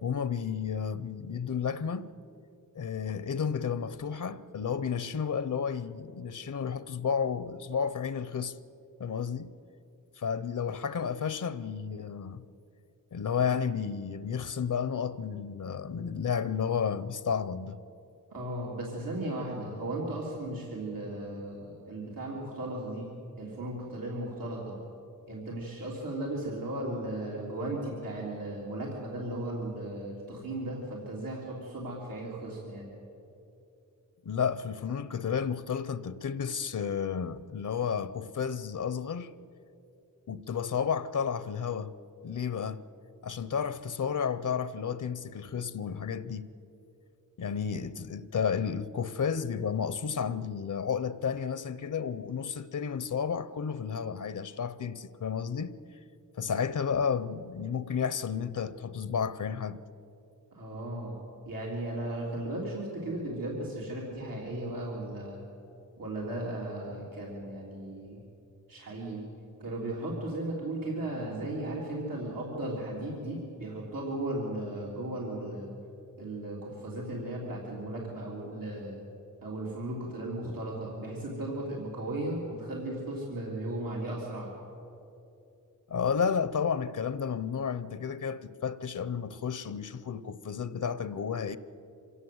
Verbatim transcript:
وهما بي... بي- بيدوا اللكمة، آه، ايدهم بتبقى مفتوحة، اللي هو بينشنوا بقى، اللي هو ي- ينشنوا ويحط صباعه صباعه في عين الخصم. فاهم قصدي؟ فلو الحكم قفشها بي... اللي هو يعني بي... بيخصم بقى نقط من ال... من اللاعب اللي هو بيستعبط ده. اه بس ثانية واحدة، هو انتوا اصلا مش في ال- البتاع المختلطة دي، الفنون القتالية المختلطة، انت مش اصلا لابس اللي هو الجوانتي بتاع الملاكمة ده اللي هو ال- التخين ده، فانت ازاي هتحط صبعك في عين الخصم يعني؟ لا، في الفنون القتالية المختلطة انت بتلبس آه، اللي هو قفاز أصغر، وبتبقى صوابعك طالعة في الهواء. ليه بقى؟ عشان تعرف تصارع وتعرف اللي هو تمسك الخصم والحاجات دي. يعني انت القفاز بيبقى مقصوص عند العقلة التانية مثلا كده، ونص التاني من صوابعك كله في الهواء عادي عشان تعرف تمسك. فاهم قصدي؟ فساعتها بقى يعني ممكن يحصل ان انت تحط صباعك في عين حد. اه يعني انا خلي بالك شفت كده فيديوهات، بس مش عارف دي حقيقية بقى ولا ولا ده آه، كان يعني مش حقيقي. كانوا بيحطوا زي ما تقول كده، زي عارف انت القبضة الحديد دي بيحطوها جوه ال جوه ال القفازات اللي هي بتاعت الملاكمة او ال او الفنون القتالية المختلطة، بحيث الضربة تبقى قوية وتخلي الخصم يغمى عليه اسرع. اه لا لا طبعا الكلام ده ممنوع. انت كده كده بتتفتش قبل ما تخش، وبيشوفوا القفازات بتاعتك جواها ايه.